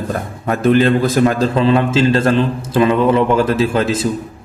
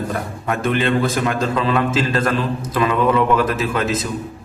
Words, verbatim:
মাধ্যম উলিয়াব কৈছে মাধ্যম ফৰ্মুলা তিনিটা জানো তোমালোকক অলপ আগতে দেখুৱাই দিছোঁ